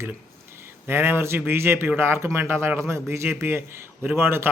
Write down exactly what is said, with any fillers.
നേരെ മറിച്ച് B J P ഇവിടെ ആർക്കും വേണ്ടാതെ കടന്ന് ബി ജെ പിയെ ഒരുപാട്